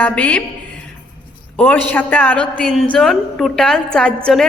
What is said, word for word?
হাবিব, ওর সাথে আরও তিনজন, টোটাল চারজনের